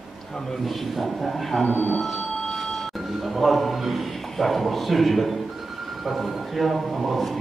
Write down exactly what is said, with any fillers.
الشفاء حامل الموت. الأمراض اللي تعتبر سجلت الفترة الأخيرة أمراض